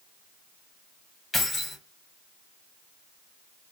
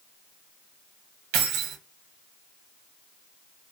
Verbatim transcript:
(no speech)